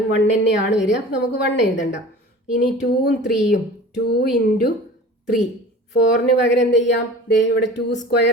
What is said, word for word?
One തന്നെയാണ് വരിക. അപ്പോൾ നമുക്ക് വൺ എഴുതണ്ട. ഇനി ടൂവും ത്രീയും ടു ഇൻറ്റു ത്രീ ഫോറിന് പകരം എന്ത് ചെയ്യാം? ദേ ഇവിടെ ടു സ്ക്വയർ